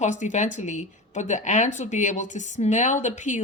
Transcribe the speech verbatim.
compost eventually, but the ants will be able to smell the peel